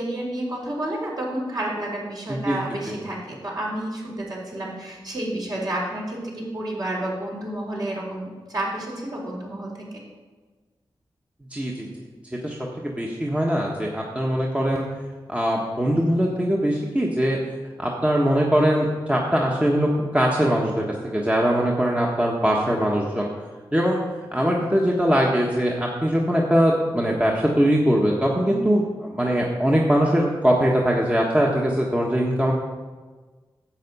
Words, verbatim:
Alien নিয়ে কথা বলে না তখন খারাপ লাগার বিষয়টা জি, জি, জি। বেশি থাকে। তো আমি শুনতে চাচ্ছিলাম সেই বিষয়ে যে আপনার ক্ষেত্রে কি পরিবার বা বন্ধু মহলে এরকম চাপ এসেছিল বন্ধু মহল থেকে? জি, জি, জি। যেটা সবথেকে বেশি হয় না যে আপনার মনে করেন আ বন্ধু-বান্ধব থেকেও বেশি কি যে আপনার মনে করেন চাপটা আসে হলো খুব কাছের মানুষদের কাছ থেকে। যারা মনে করেন আপনার বাসার মানুষজন। যেমন আমার ক্ষেত্রে যেটা লাগে যে আপনি যখন একটা মানে ব্যবসা তৈরি করবেন তখন কিন্তু মানে অনেক মানুষের কথা এটা থাকে যে আচ্ছা ঠিক আছে তোমার যে ইনকাম